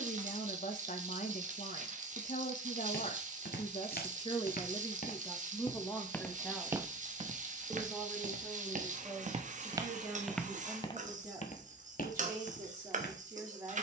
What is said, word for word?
renown of us thy mind incline, to tell us who thou art, who thus securely thy living feet dost move along Fairy Tell. It was already thoroughly disposed to peer down into the uncoveted depths, which bathed itself with tears of agony